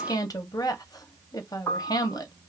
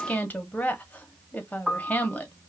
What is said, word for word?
scant o' breath if I were Hamlet.